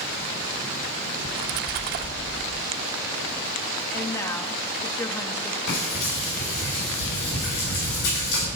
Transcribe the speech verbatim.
And now, it's your hunting.